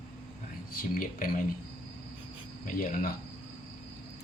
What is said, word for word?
ชิมเยอะไปไหมนี่ไม่เยอะแล้วเนาะ